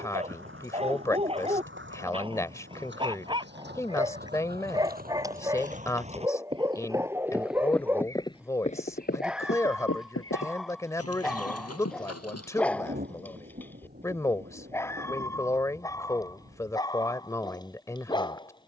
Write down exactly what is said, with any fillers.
party before breakfast, Helen Nash concluded. "He must have been mad," said Artis in an audible voice. "I declare, Hubbard, you're tanned like an aboriginal, and you look like one too," laughed Maloney. Remorse, when glory called for the quiet mind and heart.